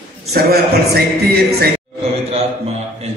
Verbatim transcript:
सर्व आपण साहित्य पवित्र आत्मा